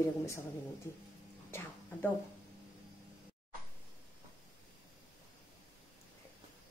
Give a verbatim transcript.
come sono venuti. Ciao, a dopo.